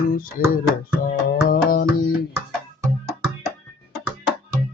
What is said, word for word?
কিসের শানি